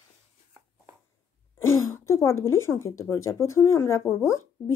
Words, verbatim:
উক্ত পদগুলি সংক্ষিপ্ত পরিচয়। প্রথমে আমরা পড়ব